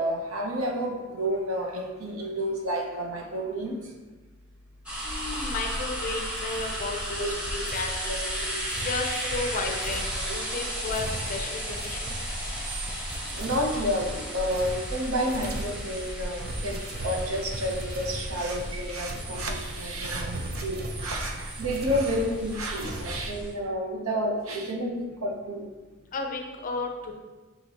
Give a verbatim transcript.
Uh, have you ever grown uh, anything indoors like uh, microgreens? Microwaves uh, about groceries and other just so vibrant. Do they require special conditions? Not really. Uh, you can buy microgreen uh, kits or just uh, give a shower gel and coffee. They grow very quickly, and uh, with a with a control. A week or two.